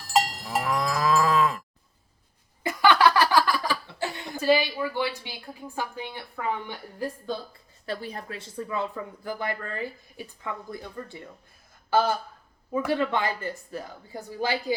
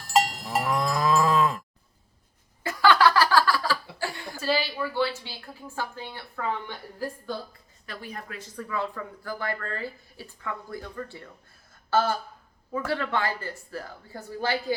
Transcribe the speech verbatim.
Today we're going to be cooking something from this book that we have graciously borrowed from the library. It's probably overdue. Uh, we're gonna buy this though because we like it.